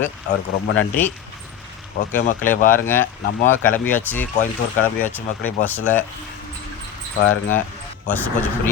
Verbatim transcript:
அவருக்கு ரொம்ப நன்றி. ஓகே மக்களே, பாருங்கள் நம்ம கிளம்பியாச்சு, கோயம்புத்தூர் கிளம்பியாச்சு மக்களே. பஸ்ஸில் பாருங்கள், பஸ்ஸு கொஞ்சம் ஃப்ரீ